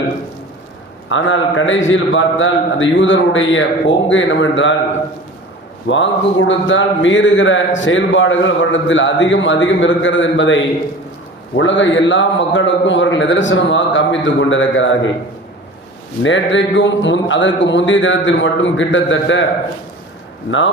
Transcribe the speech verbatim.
ஆனால் கடைசியில் பார்த்தால் அந்த யூதருடைய போங்கு என்னவென்றால், வாக்கு கொடுத்தால் மீறுகிற செயல்பாடுகள் அவரிடத்தில் அதிகம் அதிகம் இருக்கிறது என்பதை உலக எல்லா மக்களுக்கும் அவர்கள் நிதர்சனமாக காண்பித்துக் கொண்டிருக்கிறார்கள். நேற்றைக்கும் முன் அதற்கு முந்தைய தினத்தில் மட்டும் கிட்டத்தட்ட நாம்